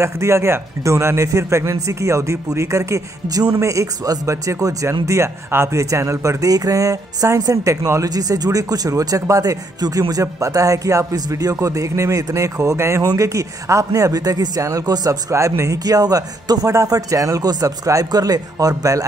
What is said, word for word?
रख दिया गया। डोना ने फिर प्रेगनेंसी की अवधि पूरी करके जून में एक स्वस्थ बच्चे को जन्म दिया। आप ये चैनल पर देख रहे हैं साइंस एंड टेक्नोलॉजी से जुड़ी कुछ रोचक बातें, क्योंकि मुझे पता है कि आप इस वीडियो को देखने में इतने खो गए होंगे कि आपने अभी तक इस चैनल को सब्सक्राइब नहीं किया होगा। तो फटाफट चैनल को सब्सक्राइब कर ले और बेल